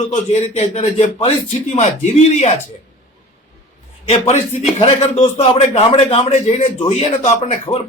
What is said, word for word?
તો જે રીતે અત્યારે જે પરિસ્થિતિમાં જીવી રહ્યા છે એ પરિસ્થિતિ ખરેખર દોસ્તો આપણે ગામડે ગામડે જઈને જોઈએ ને તો આપણને ખબર